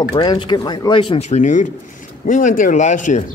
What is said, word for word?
branch, get my license renewed. We went there last year.